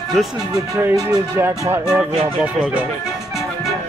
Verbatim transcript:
This is the craziest jackpot ever on Buffalo Ghost.